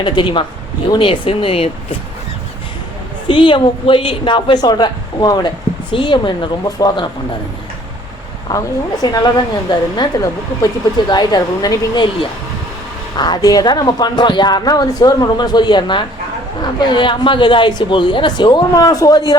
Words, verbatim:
என்ன தெரியுமா, யூனியர்ஸுன்னு சிஎம் போய் நான் போய் சொல்கிறேன் உமாவோட சிஎம் என்ன ரொம்ப சோதனை பண்ணுறாருங்க. அவங்க யூனியர்ஸ் நல்லா தாங்க இருந்தார், என்னத்தில் புக்கு பச்சு பச்சு ஆகிட்டா இருக்கணும் நினைப்பீங்க இல்லையா? அதே தான் நம்ம பண்ணுறோம். யாருன்னா வந்து சிவருமான் ரொம்ப சோதிக்காருன்னா அப்போ அம்மாவுக்கு எதாவது ஆயிடுச்சு போகுது. ஏன்னா சிவருமான் சோதிக்கிற